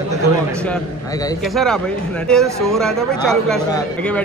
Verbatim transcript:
कैसा रहा भाई? सो रहा था भाई चालू क्लास में।